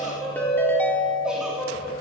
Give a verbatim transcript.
(no speech)